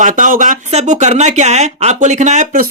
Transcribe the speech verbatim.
आता होगा। सबको करना क्या है, आपको लिखना है